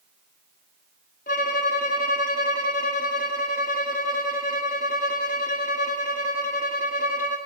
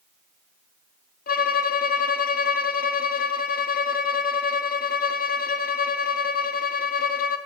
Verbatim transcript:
(no speech)